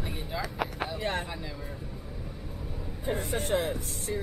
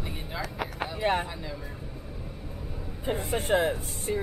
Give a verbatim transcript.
Like, get darker. That, yeah. I never. Because it's such a serious.